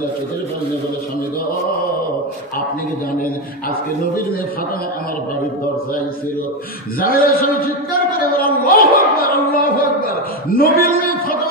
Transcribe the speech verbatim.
আপনি কি জানেন আজকে নবীর মেয়ে ফাতেমা আমার বাড়ির দরজায় ছিল। জামিলের সঙ্গে চিৎকার করে বলেন আল্লাহু আকবার, আল্লাহু আকবার। নবীর মেয়ে ফাতেমা